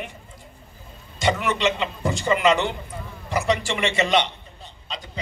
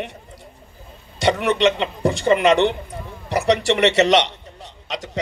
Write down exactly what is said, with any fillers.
ధనుర్లగ్న పుష్కరం నాడు ప్రపంచంలోకెల్లా అతి